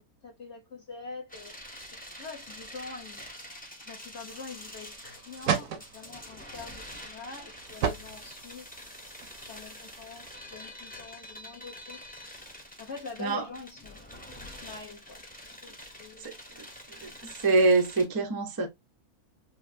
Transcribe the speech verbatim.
taper la Cosette. Euh, là, c'est du temps, il, la plupart du temps, il va être criant, vraiment en termes de cinéma, et puis il y a des gens ensuite qui sont même contents, qui donnent tout le temps, de moindres trucs. En fait, là-bas, non. Les gens, ils sont pareils, quoi. C'est, c'est, c'est clairement ça.